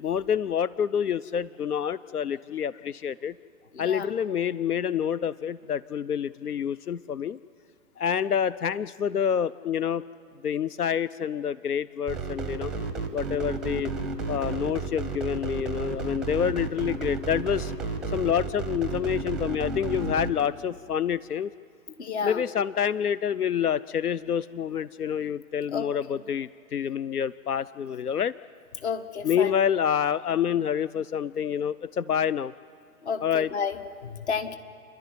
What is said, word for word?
More than what to do, you said do not. So I literally appreciate it. I Yeah. literally made made a note of it. That will be literally useful for me. And uh, thanks for the you know the insights and the great words and you know whatever the uh, notes you've given me. You know, I mean they were literally great. That was some lots of information for me. I think you've had lots of fun. It seems. Maybe Yeah. sometime later we'll uh, cherish those moments. You know, you tell more Okay. about the, the I mean your past memories. All right. Okay, fine. Meanwhile, uh, I'm in hurry for something. You know, it's a bye now. All Okay, right. bye. Thank you.